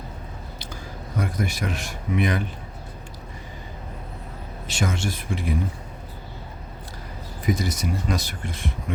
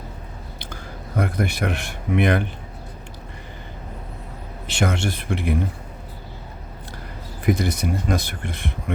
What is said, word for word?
Arkadaşlar Miel şarjı süpürgenin filtresini nasıl sökülür?